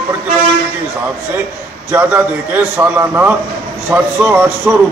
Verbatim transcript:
पर किलोमीटर के हिसाब से ज़्यादा देके सालाना सात सौ आठ सौ